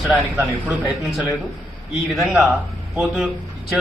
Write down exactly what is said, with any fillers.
తను ఎప్పుడూ ప్రయత్నించలేదు. ఈ విధంగా పోతూ